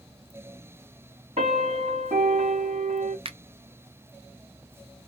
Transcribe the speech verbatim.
(no speech)